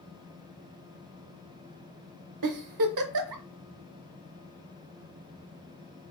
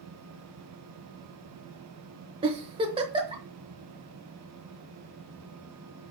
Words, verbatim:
(no speech)